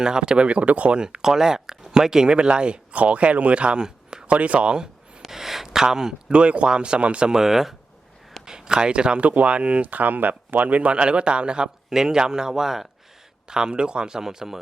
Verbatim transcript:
นะครับจะไปกับทุกคนข้อแรกไม่เก่งไม่เป็นไรขอแค่ลงมือทำข้อที่สองทำด้วยความสม่ำเสมอใครจะทำทุกวันทำแบบวันเว้นวันอะไรก็ตามนะครับเน้นย้ำนะว่าทำด้วยความสม่ำเสมอ